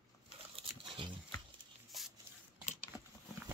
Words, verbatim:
Okay.